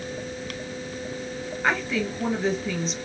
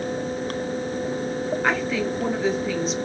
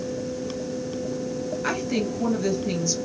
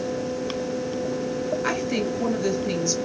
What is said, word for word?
I think one of the things